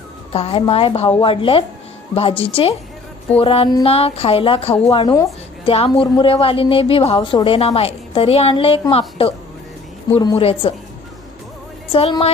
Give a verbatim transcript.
काय माय भाव वाढलेत भाजीचे, पोरांना खायला खाऊ आणू, त्या मुरमुरेवालीने बी भाव सोडे ना माय, तरी आणलं एक मापटं मुरमुऱ्याचं. चल माय